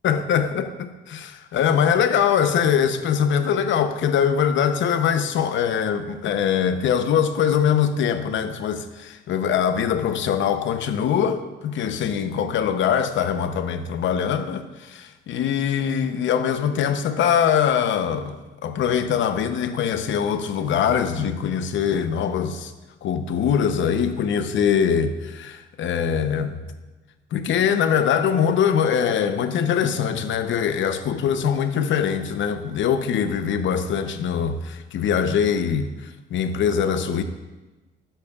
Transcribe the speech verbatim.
É, mas é legal, esse, esse pensamento é legal, porque na verdade você vai so- é, é, ter as duas coisas ao mesmo tempo, né? Mas a vida profissional continua, porque assim, em qualquer lugar você está remotamente trabalhando, né? E, e ao mesmo tempo você está aproveitando a vida de conhecer outros lugares, de conhecer novas culturas aí, conhecer. é, Porque, na verdade, o mundo é muito interessante, né? De- As culturas são muito diferentes, né? Eu que vivi bastante no... que viajei, minha empresa era suíça,